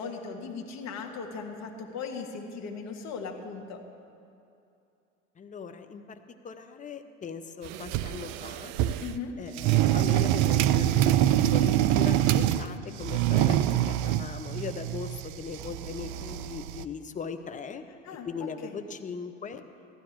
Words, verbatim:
monito di vicinato ti hanno fatto poi sentire meno sola, appunto? Allora, in particolare penso qualche anno fa, Mh-mh. ehm, quando io avevo d'estate, come stavamo, io ad agosto tenevo tra i miei figli i suoi tre, e Ah, quindi ne okay. avevo cinque,